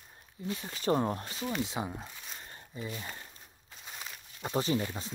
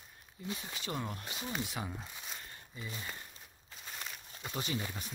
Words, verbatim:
弓崎町の総安寺さん、えー、跡地になりますね。